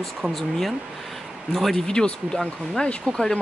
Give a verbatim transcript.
konsumieren, nur weil die Videos gut ankommen. Ja, ich gucke halt immer